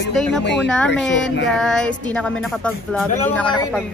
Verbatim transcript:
Day na po namin guys, di na kami nakapag-vlog, hindi na ako nakapag